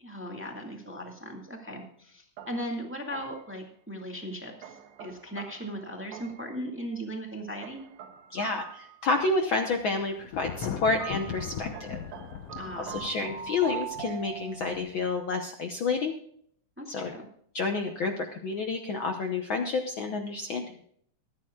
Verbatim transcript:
Oh, yeah, that makes a lot of sense. Okay. And then what about like relationships? Is connection with others important in dealing with anxiety? Yeah, talking with friends or family provides support and perspective. Also, Ah, sharing feelings can make anxiety feel less isolating. that's So, true. joining a group or community can offer new friendships and understanding.